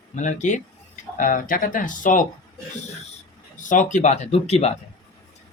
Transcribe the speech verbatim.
मतलब कि क्या कहते हैं, शौक शौक की बात है, दुख की बात है।